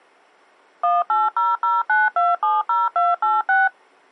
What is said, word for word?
(no speech)